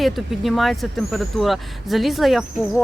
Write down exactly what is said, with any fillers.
то піднімається температура. Залізла я в погоду.